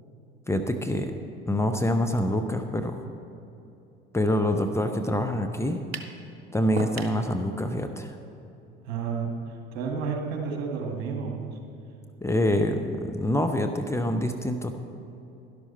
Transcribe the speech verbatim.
Fíjate que no se llama San Lucas, pero, pero los doctores que trabajan aquí también están en la San Lucas, fíjate. Ah, entonces me imagino que han de ser de los mismos, pues. Eh, no, fíjate que son distintos.